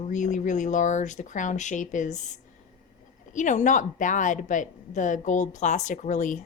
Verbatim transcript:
really, really large. The crown shape is, you know, not bad, but the gold plastic really